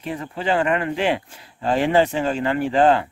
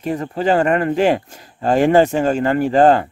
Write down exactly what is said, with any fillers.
이렇게 해서 포장을 하는데 아, 옛날 생각이 납니다.